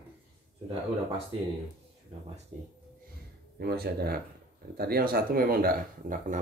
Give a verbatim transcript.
Sudah udah pasti ini, sudah pasti. Ini masih ada. Tadi yang satu memang enggak enggak kena